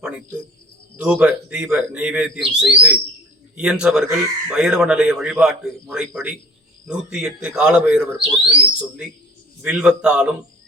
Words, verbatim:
பணித்து தூப தீப நெய்வேத்தியம் செய்து இயன்றவர்கள் பைரவ நிலைய வழிபாட்டு முறைப்படி நூத்தி எட்டு காலபைரவர் போற்றியை சொல்லி வில்வத்தாலும்